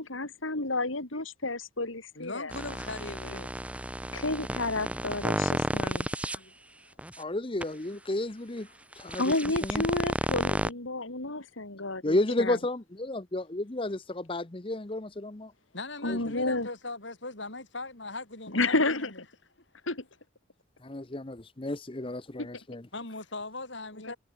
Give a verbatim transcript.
قصدم لایه دوش پرسپولیسیه. نه کنم خیلی طرفدارش هستم. آره دیگه یه قیز بودی آره یه جوره با اونا سنگار یا یه جوری مثلا نمیدونم یا یه جوری از استقا بد میگه انگار مثلا ما نه نه من میدونم تو استقا پرسپولیس با من هیچ فرق نه هر کدوم من از هم نداشت. مرسی ادارت رو رعایت کردید. من مساواز همیشه